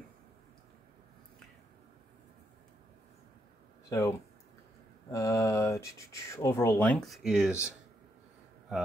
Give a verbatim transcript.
So uh, overall length is